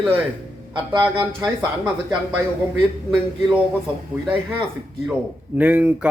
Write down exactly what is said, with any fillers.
เลยอัตราการใช้สารมหัศจรรย์ไบโอคอมพิวต์หนึ่งกิโลผสมปุ๋ยได้ห้าสิบกิโลหนึ่งก